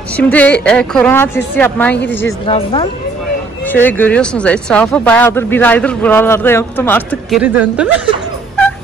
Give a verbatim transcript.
Şimdi e, korona testi yapmaya gideceğiz birazdan. Şöyle görüyorsunuz etrafı, bayağıdır bir aydır buralarda yoktum, artık geri döndüm.